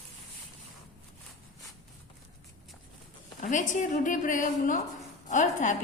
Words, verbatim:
હવે છે રૂઢિપ્રયોગનો અર્થ આપી